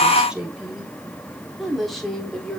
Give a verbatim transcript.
J P, I'm ashamed of your